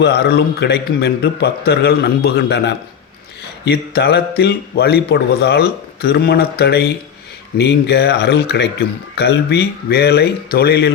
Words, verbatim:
அருளும் கிடைக்கும் என்று பக்தர்கள் நம்புகின்றனர். இத்தலத்தில் வழிபடுவதால் திருமணத்தடை நீங்க அருள் கிடைக்கும். கல்வி, வேலை, தொழிலில்